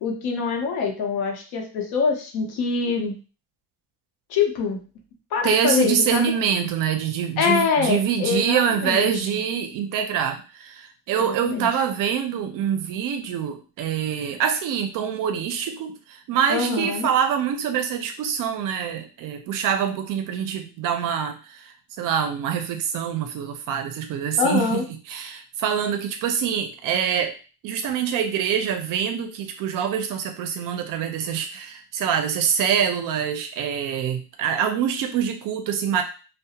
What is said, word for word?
O que não é, não é. Então, eu acho que as pessoas têm que, tipo, para ter de esse isso, discernimento, sabe? né? De, de, de é, dividir exatamente. ao invés de integrar. Eu, eu tava vendo um vídeo, é, assim, em tom humorístico, mas uhum. que falava muito sobre essa discussão, né? É, puxava um pouquinho pra gente dar uma, sei lá, uma reflexão, uma filosofada, essas coisas assim. Uhum. Falando que, tipo assim, é, justamente a igreja vendo que, tipo, os jovens estão se aproximando através dessas, sei lá, dessas células, é, alguns tipos de culto, assim,